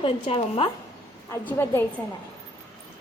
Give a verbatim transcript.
पंचावम्मा अजिबात द्यायचं नाही.